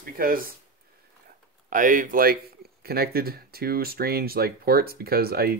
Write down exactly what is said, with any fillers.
because I've like connected two strange like ports because I